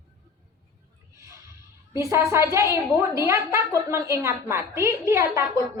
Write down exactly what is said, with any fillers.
Bisa saja ibu, dia takut mengingat mati, dia takut